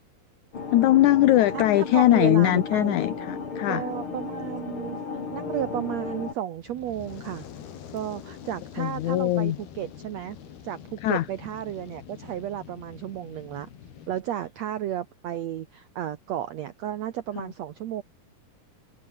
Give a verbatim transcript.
มันต้องนั่งเรือไกลถ้าแค่ไหนมองเวลานานแค่ไหนคะค่ะเอ่อประมาณนั่งเรือประมาณสองชั่วโมงค่ะก็จากถ้าโอ้โหถ้าเราไปภูเก็ตใช่ไหมจากภูเก็ตไปค่ะท่าเรือเนี่ยก็ใช้เวลาประมาณชั่วโมงหนึ่งละแล้วจากท่าเรือไปเอ่อเกาะเนี่ยก็น่าจะประมาณสองชั่วโมง